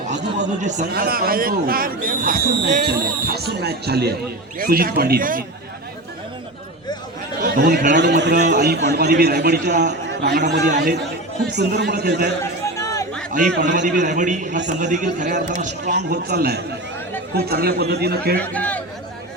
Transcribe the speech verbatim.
आजूबाजूचे संघात परंतु ठासून मॅच चालली आहे ठासून मॅच चालली आहे सुजित पंडित दोन खेळाडू मात्र आई पांडवादेवी रायवाडीच्या प्रांगणामध्ये आहेत खूप सुंदर मुलं खेळत आहेत आई पांडवादेवी रायवाडी हा संघ देखील खऱ्या अर्थानं स्ट्रॉंग होत चाललाय खूप चांगल्या पद्धतीनं खेळ